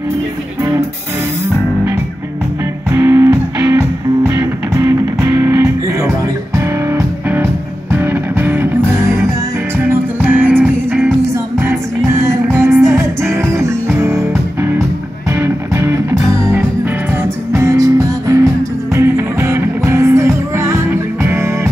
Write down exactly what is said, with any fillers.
you go, Ronnie.